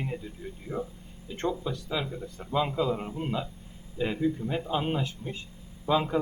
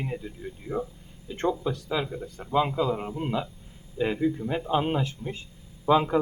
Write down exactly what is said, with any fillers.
nedir diyor diyor. E çok basit arkadaşlar. Bankalarla bunlar e, hükümet anlaşmış. Bankalar